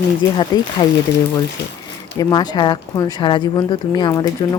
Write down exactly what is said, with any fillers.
নিজে হাতেই খাইয়ে দেবে বলছে যে মা সারাক্ষণ সারা জীবন তো তুমি আমাদের জন্য